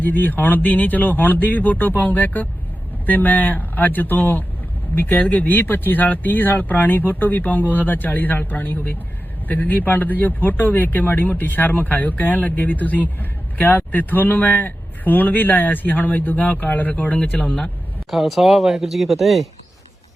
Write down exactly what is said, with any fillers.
ਜਿਹਦੀ ਹੁਣ ਦੀ ਨਹੀਂ, ਚਲੋ ਹੁਣ ਦੀ ਵੀ ਫੋਟੋ ਪਾਉਂਗਾ ਇੱਕ, ਤੇ ਮੈਂ ਅੱਜ ਤੋਂ ਵੀ ਕਹਿ ਦਈਏ ਵੀਹ ਪੱਚੀ ਸਾਲ ਤੀਹ ਸਾਲ ਪੁਰਾਣੀ ਫੋਟੋ ਵੀ ਪਾਉਂਗਾ, ਹੋ ਸਕਦਾ ਚਾਲੀ ਸਾਲ ਪੁਰਾਣੀ ਹੋਵੇ। ਤੇ ਗੱਗੀ ਪੰਡਤ ਜੀ ਫੋਟੋ ਵੇਖ ਕੇ ਮਾੜੀ ਮੋਟੀ ਸ਼ਰਮ ਖਾਇਓ, ਕਹਿਣ ਲੱਗੇ ਵੀ ਤੁਸੀਂ ਕਿਹਾ। ਤੇ ਤੁਹਾਨੂੰ ਮੈਂ ਫੋਨ ਵੀ ਲਾਇਆ ਸੀ, ਹੁਣ ਮੈਂ ਦੁਗਾ ਕਾਲ ਰਿਕਾਰਡਿੰਗ ਚਲਾਉਣਾ। ਖਾਲਸਾ ਵਾਹਿਗੁਰੂ ਜੀ ਕੀ ਫਤਿਹ।